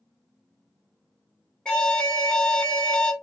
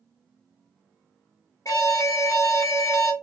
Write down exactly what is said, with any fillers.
(no speech)